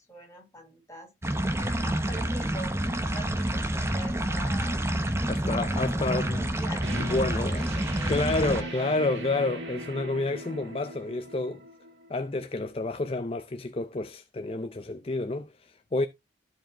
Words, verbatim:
Suena fantástico. Hasta, hasta, bueno, claro, claro, claro. Es una comida que es un bombazo. Y esto, antes que los trabajos eran más físicos, pues tenía mucho sentido, ¿no? Hoy